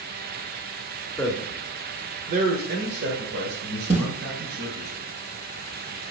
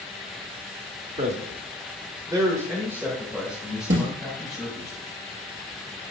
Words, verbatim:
President. There is any second class in this contracting services.